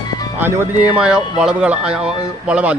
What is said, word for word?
അനുവദനീയമായ വളവുകൾ വളവല്ല.